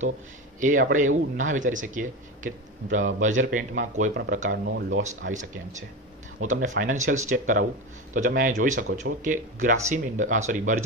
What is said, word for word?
તો એ આપણે એવું ના વિચારી શકીએ કે બર્જર પેઇન્ટમાં કોઈ પણ પ્રકારનો લોસ આવી શકે એમ છે. હું તમને ફાઇનાન્શિયલ્સ ચેક કરાવું તો તમે અહીં જોઈ શકો છો કે ગ્રાસિમ સોરી બર્જર